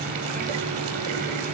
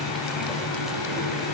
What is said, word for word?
(no speech)